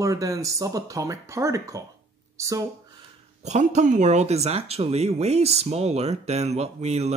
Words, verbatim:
than subatomic particle. So quantum world is actually way smaller than what we learned